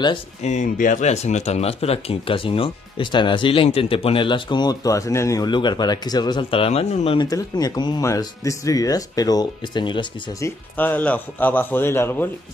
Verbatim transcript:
En vida real se notan más, pero aquí casi no. Están así, la intenté ponerlas como todas en el mismo lugar para que se resaltara más. Normalmente las ponía como más distribuidas, pero este año las quise así. A la, abajo del árbol